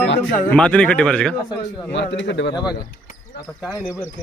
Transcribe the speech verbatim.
मातीने खड्डे भरायचे का? मातीने खड्डे भरायचे आता काय नाही बरं.